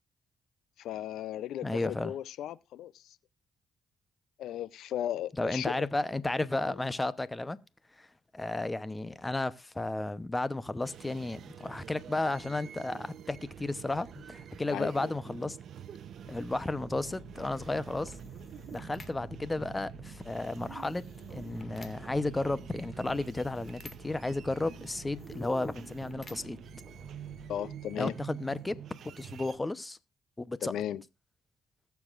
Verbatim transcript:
فرجلك ايوه دخلت فعلا. جوه الشعب خلاص. آه، طب انت فالش عارف بقى انت عارف بقى معلش هقطع كلامك. آه يعني انا في بعد ما خلصت يعني هحكي لك بقى عشان انت قعدت تحكي كتير الصراحه. احكي لك بقى بعد ما خلصت في البحر المتوسط وانا صغير خلاص. دخلت بعد كده بقى في مرحله ان عايز اجرب، يعني طلع لي فيديوهات على النت كتير، عايز اجرب الصيد اللي هو بنسميه عندنا تصقيط. اه، لو تمام. بتاخد مركب وبتدخل جوه خالص تمام. وبتسقط.